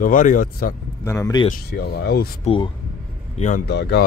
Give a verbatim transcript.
Варioться, да нам riješus ielā Elspu, Jondā gāja.